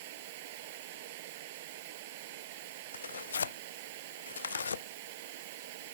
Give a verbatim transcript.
(no speech)